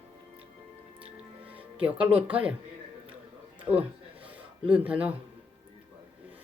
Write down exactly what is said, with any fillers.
เกี่ยวกับรถเขาเนี่ยโอ้ลื่นทะเนาะ